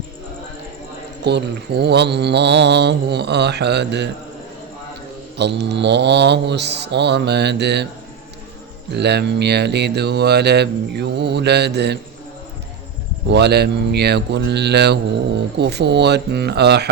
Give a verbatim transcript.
قل هو الله أحد الله الصمد لم يلد ولم يولد ولم يكن له كفوا أحد